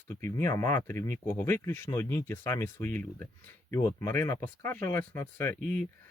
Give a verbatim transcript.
виступів, ні аматорів, нікого. Виключно одні й ті самі свої люди. І от Марина поскаржилась на це, і